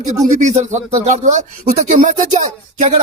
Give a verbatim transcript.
कि गूंगी भी सरकार जो है उस तक ये मैसेज जाए कि अगर